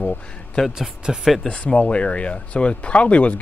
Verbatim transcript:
to, to, to fit this small area. So it probably was